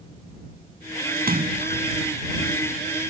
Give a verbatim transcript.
(no speech)